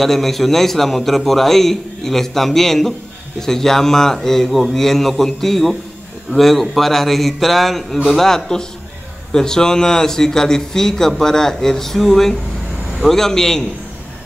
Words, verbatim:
Ya les mencioné, se la mostré por ahí y la están viendo, que se llama eh, Gobierno Contigo. Luego, para registrar los datos, personas si califica para el SUBEN. Oigan bien,